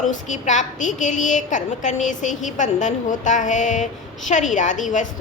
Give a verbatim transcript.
और उसकी प्राप्ति के लिए कर्म करने से ही बंधन होता है। शरीर आदि वस्तु